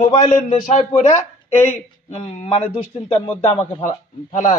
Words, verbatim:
মোবাইলের নেশায় পড়ে এই মানে দুশ্চিন্তার মধ্যে আমাকে ফেলা